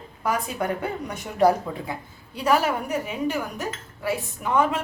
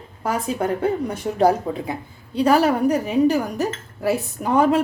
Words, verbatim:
பாசி பருப்பு மசூர் டால் போட்டிருக்கேன். இதால் வந்து ரெண்டு வந்து ரைஸ் நார்மல்